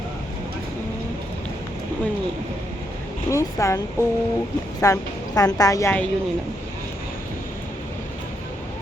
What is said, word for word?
มันนี่มีศาลปูศาลศาลตายายอยู่นี่นะ